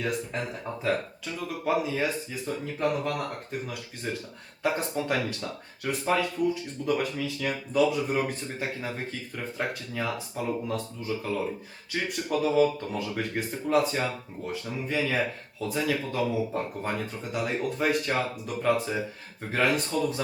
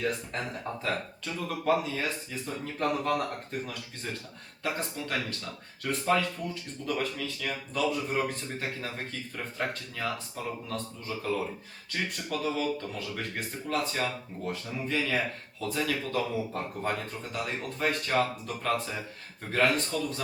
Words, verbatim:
jest N E A T. Czym to dokładnie jest? Jest to nieplanowana aktywność fizyczna, taka spontaniczna. Żeby spalić tłuszcz i zbudować mięśnie, dobrze wyrobić sobie takie nawyki, które w trakcie dnia spalą u nas dużo kalorii. Czyli przykładowo to może być gestykulacja, głośne mówienie, chodzenie po domu, parkowanie trochę dalej od wejścia do pracy, wybieranie schodów